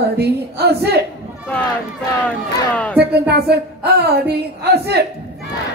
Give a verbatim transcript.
二零二四，赞赞赞！再更大声，二零二四。